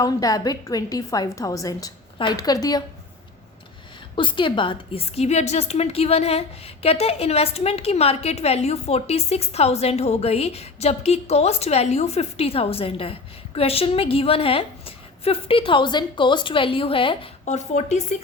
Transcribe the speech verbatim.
Account debit twenty five thousand right कर दिया। उसके बाद इसकी भी एडजस्टमेंट गिवन है। कहते हैं इन्वेस्टमेंट की market value forty six thousand हो गई जबकि कॉस्ट वैल्यू फिफ्टी थाउजेंड है। क्वेश्चन में गिवन है फिफ्टी थाउजेंड कॉस्ट वैल्यू है और फोर्टी सिक्स